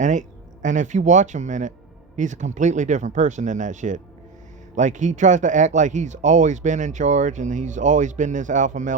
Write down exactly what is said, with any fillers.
And it, and if you watch him in it, he's a completely different person than that shit. Like, he tries to act like he's always been in charge and he's always been this alpha male